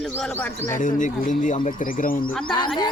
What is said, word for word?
గుడి ఉంది, అంబేద్కర్ విగ్రహం ఉంది.